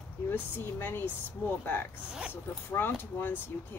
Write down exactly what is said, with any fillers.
you will see many small bags. So the front ones you can